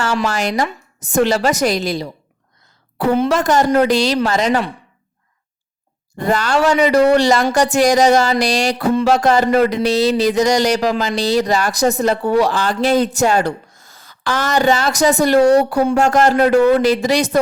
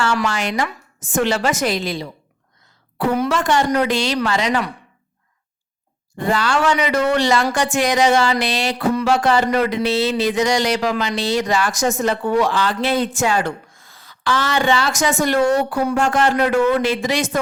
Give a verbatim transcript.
రామాయణం సులభ శైలిలో. కుంభకర్ణుడి మరణం. రావణుడు లంక చేరగానే కుంభకర్ణుడిని నిద్రలేపమని రాక్షసులకు ఆజ్ఞ ఇచ్చాడు. ఆ రాక్షసులు కుంభకర్ణుడు నిద్రిస్తూ